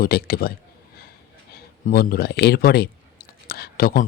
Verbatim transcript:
দেখতে পায় বন্ধুরা। এরপরে তখন